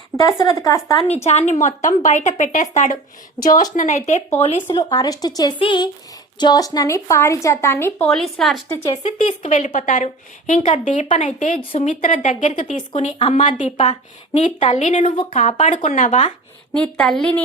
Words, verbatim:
దశరథ్ కాస్త నిజాన్ని మొత్తం బయట పెట్టేస్తాడు. జ్యోత్స్ననైతే పోలీసులు అరెస్ట్ చేసి జ్యోత్స్నని పారిజాతాన్ని పోలీసులు అరెస్ట్ చేసి తీసుకువెళ్ళిపోతారు. ఇంకా దీపనైతే సుమిత్ర దగ్గరికి తీసుకుని, అమ్మా దీప, నీ తల్లిని నువ్వు కాపాడుకున్నావా? నీ తల్లిని